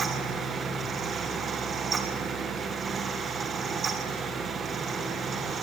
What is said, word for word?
(no speech)